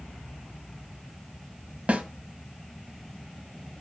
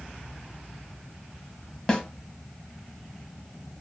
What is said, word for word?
(no speech)